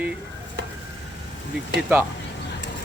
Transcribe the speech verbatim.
లిఖిత